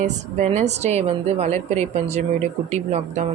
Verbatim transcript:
Wednesday வந்து வளர்ப்பிறை பஞ்சமியோட குட்டி பிளாக் தான்